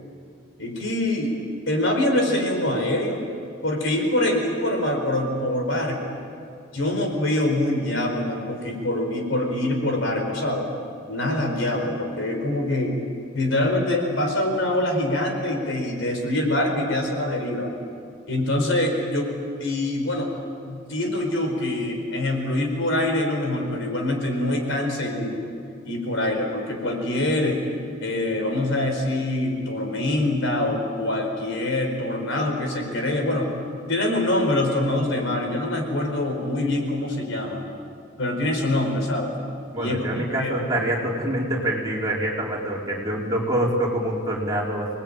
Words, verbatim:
Y que el mar não seria um aéreo, porque ir por aqui por mar, por, por barco, eu não vejo muito viável, porque por, ir, por, ir por barco, ¿sabes? Nada viável, porque es como que literalmente pasa una ola gigante y te, y te destruye el barco y te hace la deriva. Entonces, yo, y bueno, entiendo yo que, ejemplo, ir por aire es lo mejor, pero igualmente no es tan seguro ir por aire, porque cualquier, eh, vamos a decir, tormenta o cualquier tornado que se cree, bueno, tienen un nombre los tornados de mar, yo no me acuerdo muy bien cómo se llama, pero tiene su nombre, ¿sabes? Bueno, yo en mi caso estaría totalmente perdido en esta parte porque no, no conozco como un tornado